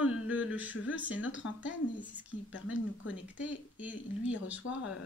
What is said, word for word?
Le, le cheveu, c'est notre antenne et c'est ce qui permet de nous connecter. Et lui, il reçoit euh,